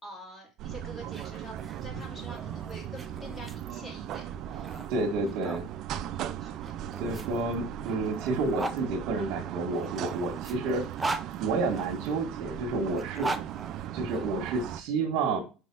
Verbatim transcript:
呃一些哥哥姐姐身上，在他们身上可能会更更加明显一点。对对对。所以说，嗯，其实我自己个人来说，我我我其实我也蛮纠结，就是我是，就是我是希望